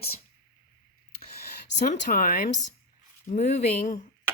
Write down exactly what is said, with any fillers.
sometimes moving